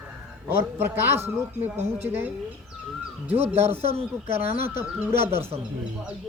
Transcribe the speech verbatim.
और प्रकाश लोक में पहुंच गए। जो दर्शन उनको कराना था पूरा दर्शन हुआ।